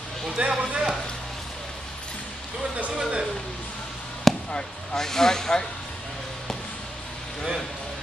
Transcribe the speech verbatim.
Voltea, voltea. Súbete, súbete. All right, all right, all right, all right. Good.